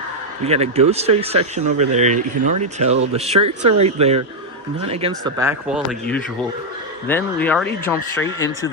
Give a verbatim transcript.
We got a Ghostface section over there. You can already tell the shirts are right there, not against the back wall like usual. Then we already jumped straight into the